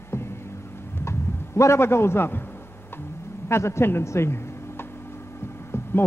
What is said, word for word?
Whatever goes up has a tendency